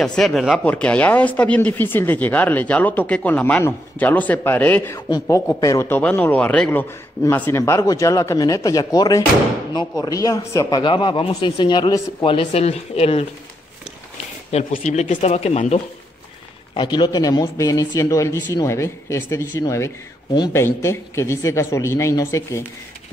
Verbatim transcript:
hacer, ¿verdad? Porque allá está bien difícil de llegarle. Ya lo toqué con la mano, ya lo separé un poco, pero todavía no lo arreglo. Más sin embargo, ya la camioneta ya corre. No corría, se apagaba. Vamos a enseñarles cuál es el, el, el fusible que estaba quemando. Aquí lo tenemos, viene siendo el diecinueve, este diecinueve, un veinte que dice gasolina y no sé qué.